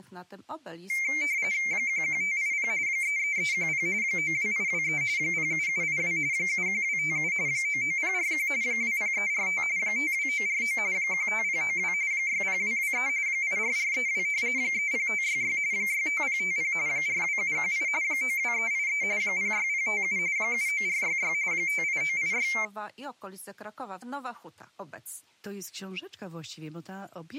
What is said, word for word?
Na tym obelisku jest też Jan Klement Branicki. Te ślady to nie tylko Podlasie, bo na przykład Branice są w Małopolskim. Teraz jest to dzielnica Krakowa. Branicki się pisał jako hrabia na Branicach, Ruszczy, Tyczynie i Tykocinie. Więc Tykocin tylko leży na Podlasiu, a pozostałe leżą na południu Polski. Są to okolice też Rzeszowa i okolice Krakowa. Nowa Huta obecnie. To jest książeczka właściwie, bo ta obiekcja